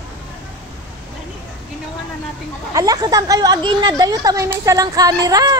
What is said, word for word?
Ginawa na natin. Ala, kadang kayo agin na dayo, tamay may salang camera.